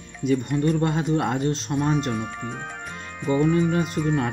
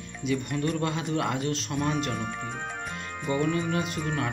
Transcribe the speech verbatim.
যে ভোঁদর বাহাদুর আজও সমান জনপ্রিয়। গগনেন্দ্রনাথ শুধু নাটক